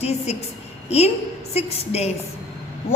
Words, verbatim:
sixty-six in six days.